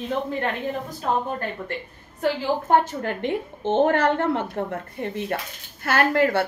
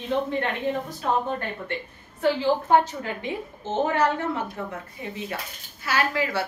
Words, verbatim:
ఈలోపు మీరు అడిగేలోపు stock out అయిపోతాయి. సో యోక్ పార్ట్ చూడండి, ఓవరాల్గా మగ్గం వర్క్, హెవీగా హ్యాండ్ మేడ్ వర్క్.